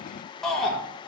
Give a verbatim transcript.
(no speech)